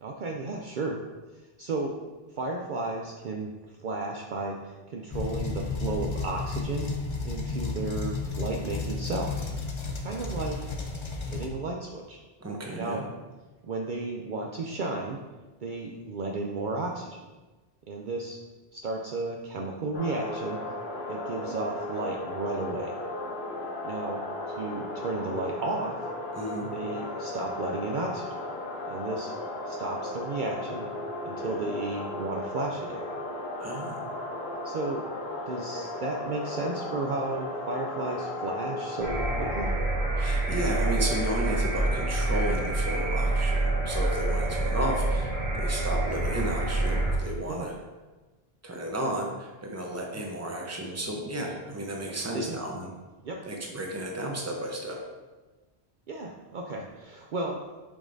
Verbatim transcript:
Okay, yeah, sure. So fireflies can flash by controlling the flow of oxygen into their light-making cells, kind of like hitting a light switch. Okay, yeah. Now, when they want to shine, they let in more oxygen, and this starts a chemical reaction that gives off light right away. Now, to turn the light off, Mhm. they stop letting in oxygen, and this stops the reaction until they want to flash again. Oh. So, does that make sense for how fireflies flash so quickly? Yeah, I mean, so knowing it's about controlling the flow of oxygen. So if they want to turn it off, they stop letting in oxygen. If they want to turn it on, they're going to let in more oxygen. So yeah, I mean, that makes sense now. And Yep. thanks for breaking it down step by step. Yeah, okay. Well,